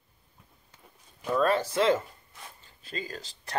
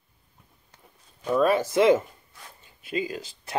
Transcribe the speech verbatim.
Alright, so she is tight.